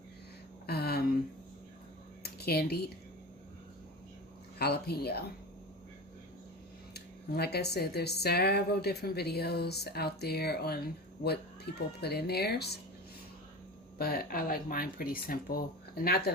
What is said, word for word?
um, candied jalapeno. And like I said, there's several different videos out there on what people put in theirs, but I like mine pretty simple. Not that